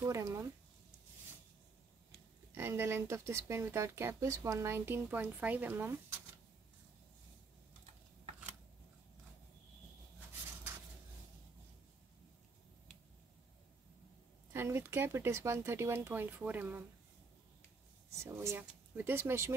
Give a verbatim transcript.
four millimeters, and the length of this pen without cap is one nineteen point five millimeters. And with cap it is one thirty-one point four millimeters. So yeah, with this measurement